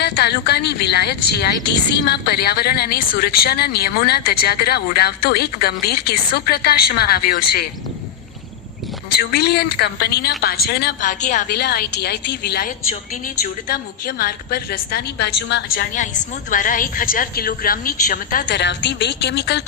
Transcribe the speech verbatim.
તાલુકાની વિલાયત જીઆઈડીસીમાં પર્યાવરણ અને સુરક્ષાના નિયમોના ધજાગરા ઉડાવતો એક ગંભીર કિસ્સો પ્રકાશમાં આવ્યો છે. જ્યુબિલિયન્ટ કંપનીના પાછળના ભાગે આવેલા આઈટીઆઈથી વિલાયત ચોકડીને જોડતા મુખ્ય માર્ગ પર રસ્તાની બાજુમાં અજાણ્યા ઇસમો દ્વારા એક હજાર કિલોગ્રામની ક્ષમતા ધરાવતી બે કેમિકલ